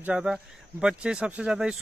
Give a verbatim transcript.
ज्यादा बच्चे सबसे ज्यादा